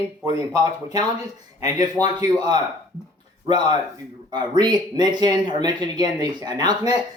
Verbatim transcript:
for the impossible challenges, and just want to uh, uh, uh, re-mention or mention again the announcement